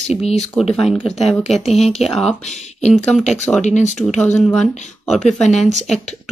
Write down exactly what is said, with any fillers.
B इसको define करता है। वो कहते हैं कि आप income tax ordinance two thousand one और फिर फाइनेंस एक्ट